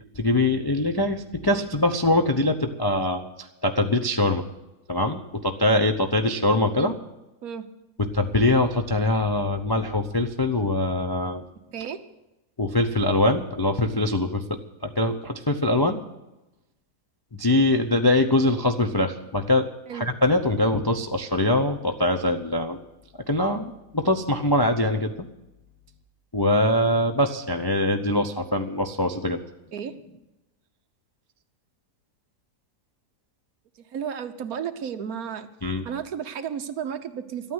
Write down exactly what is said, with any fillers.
تجيبي الكاس الكاس بتتباع في السوبر ماركت، دي اللي بتبقى بتاعت تتبيله الشاورما. تمام، وتقطعيها ايه تقطيعه الشاورما وكده، امم وتتبليها وتحطي عليها ملح وفلفل و... اوكي. وفلفل الوان، اللي هو فلفل اسود وفلفل، بعد كده تحطي فلفل الوان. دي ده, ده ايه الجزء الخاص بالفراخ. بعد كده حلو. حاجات تانية تقوم جايبه بطاطس قشريها وتقطعيها زي ال... اكنها بطاطس محمرة عادي يعني جدا. وبس يعني هي دي الوصفة، حرفيا وصفة بسيطة جدا. ايه دي حلوة قوي. طب بقول لك ايه، ما مم. انا هطلب الحاجة من السوبر ماركت بالتليفون